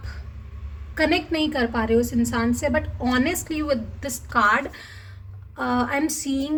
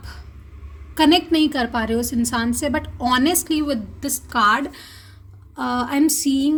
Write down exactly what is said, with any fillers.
connect नहीं कर पा रहे हो उस इंसान से, but honestly with this card I am seeing